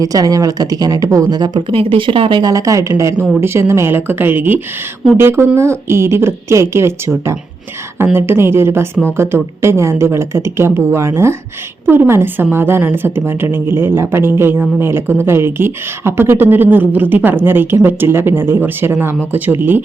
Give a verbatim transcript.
ാണ് ഞാൻ വിളക്കത്തിക്കാനായിട്ട് പോകുന്നത്. അപ്പോഴേക്കും ഏകദേശം ഒരു ആറേകാലൊക്കെ ആയിട്ടുണ്ടായിരുന്നു. ഓടി ചെന്ന് മേലൊക്കെ കഴുകി മുടിയൊക്കെ ഒന്ന് ഈരി വൃത്തിയാക്കി വെച്ചു കേട്ടോ. എന്നിട്ട് നേരെ ഒരു ഭസ്മമൊക്കെ തൊട്ട് ഞാൻ ഇത് വിളക്കത്തിക്കാൻ പോവാണ്. ഇപ്പോൾ ഒരു മനസ്സമാധാനമാണ് സത്യം പറഞ്ഞിട്ടുണ്ടെങ്കിൽ. എല്ലാ പണിയും കഴിഞ്ഞ് നമ്മൾ മേലൊക്കെ ഒന്ന് കഴുകി അപ്പോൾ കിട്ടുന്നൊരു നിർവൃതി പറഞ്ഞറിയിക്കാൻ പറ്റില്ല. പിന്നെ അതേ കുറച്ച് നേരം നാമമൊക്കെ ചൊല്ലി